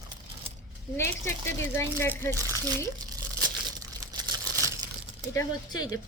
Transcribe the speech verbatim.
next একটা design দেখাচ্ছি, এটা হচ্ছে এই যে